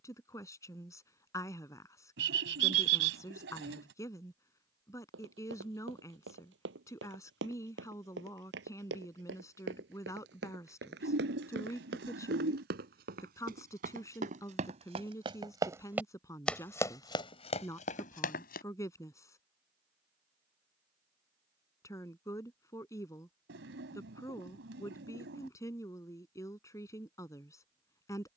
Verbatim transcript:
to the questions I have asked than the answers I have given, but it is no answer to ask me how the law can be administered without barristers. To recapitulate, the constitution of the communities depends upon justice, not upon forgiveness. Turn good for evil. The cruel would be continually ill-treating others, and